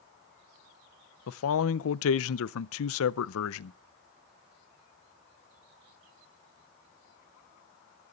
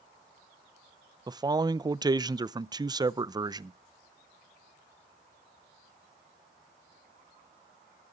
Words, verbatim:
The following quotations are from two separate versions.